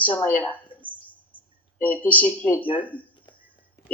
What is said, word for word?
Çama yarattınız. E, teşekkür ediyorum.